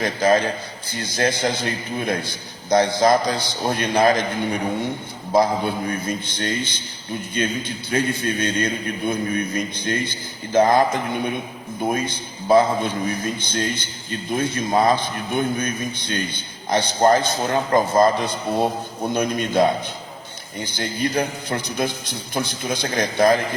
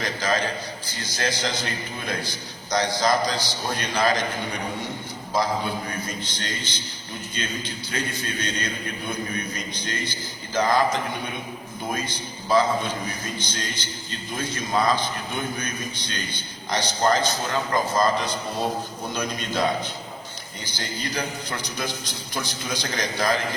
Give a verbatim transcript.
secretária fizesse as leituras das atas ordinárias de número um, barra dois mil e vinte e seis, do dia vinte e três de fevereiro de dois mil e vinte e seis, e da ata de número dois, barra dois mil e vinte e seis, de dois de março de dois mil e vinte e seis, as quais foram aprovadas por unanimidade. Em seguida, solicitou a secretária